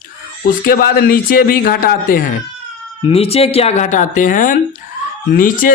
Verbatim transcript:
उसके बाद नीचे भी घटाते हैं। नीचे क्या घटाते हैं, नीचे